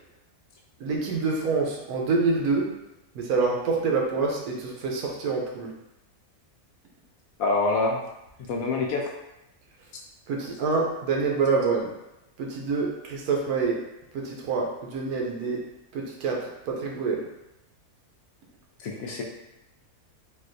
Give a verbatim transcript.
l'équipe de France en deux mille deux, mais ça leur a porté la poisse et ils se sont fait sortir en poule. Alors là, donne-moi les quatre. Petit un, Daniel Balavoine. Petit deux, Christophe Mahé. Petit trois, Johnny Hallyday. Petit quatre, Patrick Bruel. C'est